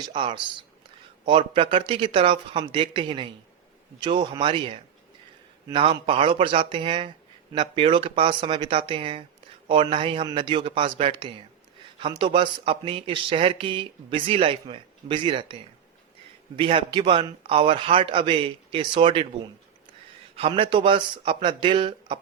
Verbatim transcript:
Hours, और प्रकृति की तरफ हम देखते ही नहीं जो हमारी है। न हम पहाड़ों पर जाते हैं, न पेड़ों के पास समय बिताते हैं, और न ही हम नदियों के पास बैठते हैं। हम तो बस अपनी इस शहर की बिजी लाइफ में बिजी रहते हैं। We have given our heart away ए सॉर्डेड बून। हमने तो बस अपना दिल